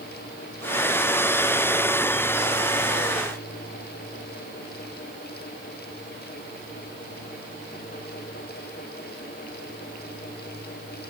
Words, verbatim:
(no speech)